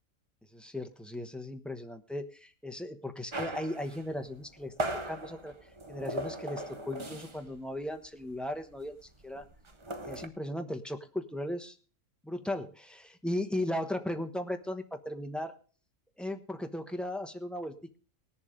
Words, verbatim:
Eso es cierto, sí, eso es impresionante, ese porque es que hay hay generaciones que le está tocando esa tra generaciones que les tocó incluso cuando no habían celulares, no había ni siquiera es impresionante, el choque cultural es brutal. Y y la otra pregunta, hombre, Tony, para terminar, eh, porque tengo que ir a hacer una vueltica.